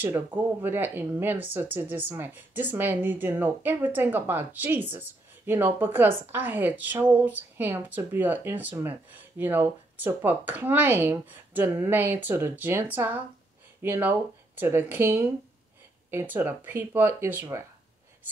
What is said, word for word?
should have go over there and minister to this man. This man needed to know everything about Jesus, you know, because I had chose him to be an instrument, you know, to proclaim the name to the Gentile, you know, to the king, and to the people of Israel.